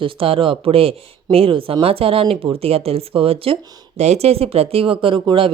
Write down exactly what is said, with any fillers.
చూస్తారో అప్పుడే మీరు సమాచారాన్ని పూర్తిగా తెలుసుకోవచ్చు. దయచేసి ప్రతి ఒక్కరూ కూడా